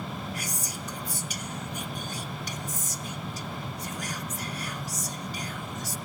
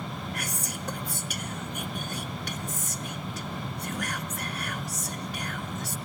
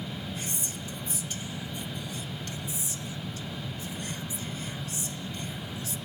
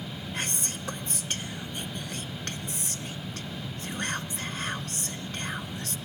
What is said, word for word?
as sequence two, it leaped and sneaked throughout the house and down the